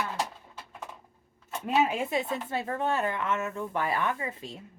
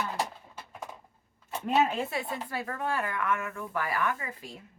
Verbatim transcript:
Um, man, I guess it, since my verbal autobiography,